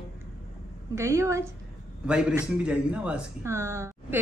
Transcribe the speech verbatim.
गई आवाज, वाइब्रेशन भी जाएगी ना आवाज की। हाँ।